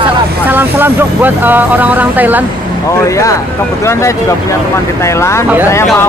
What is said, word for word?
Salam-salam Jok buat orang-orang uh, Thailand. Oh iya, kebetulan saya juga punya teman di Thailand. Ya, saya mau